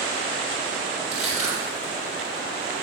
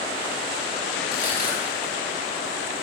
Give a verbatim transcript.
(no speech)